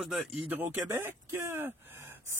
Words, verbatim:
de Hydro-Québec.